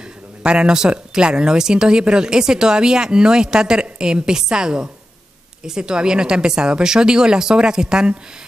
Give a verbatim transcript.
Para nosotros, claro, el novecientos diez, pero ese todavía no está ter- empezado. Ese todavía no está empezado. Pero yo digo las obras que están